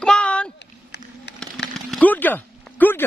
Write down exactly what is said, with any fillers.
Come on. Good girl. Good girl.